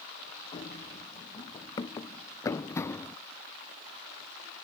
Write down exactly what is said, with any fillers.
(no speech)